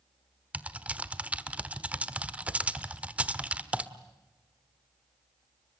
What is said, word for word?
(no speech)